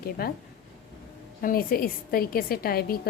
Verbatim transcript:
के बाद हम इसे इस तरीके से टाई भी कर